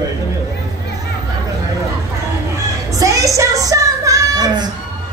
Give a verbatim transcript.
谁想上他？